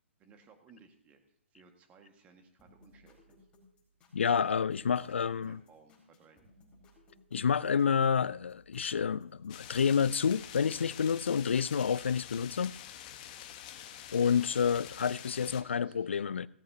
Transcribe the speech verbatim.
wenn der Schlauch undicht wird. C O zwei ist ja nicht gerade unschädlich. Ja, äh, ich mache ähm, Raum verdrängen. ich mache immer, äh, ich äh, drehe immer zu, wenn ich es nicht benutze und drehe es nur auf, wenn ich es benutze. Und äh, hatte ich bis jetzt noch keine Probleme mit.